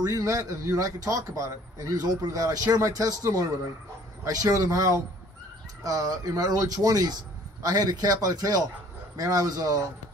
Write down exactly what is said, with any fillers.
reading that, and you and I could talk about it. And he was open to that. I share my testimony with him. I share with him how uh, in my early twenties I had a cat by the tail. Man, I was a uh,